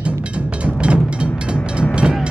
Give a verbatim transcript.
(no speech)